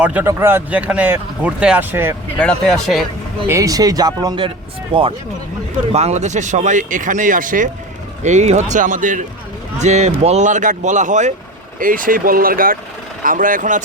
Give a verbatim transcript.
পর্যটকরা যেখানে ঘুরতে আসে, বেড়াতে আসে, এই সেই জাফলংয়ের স্পট। বাংলাদেশের সবাই এখানেই আসে। এই হচ্ছে আমাদের যে বল্লার ঘাট বলা হয়, এই সেই বল্লার ঘাট। আমরা এখন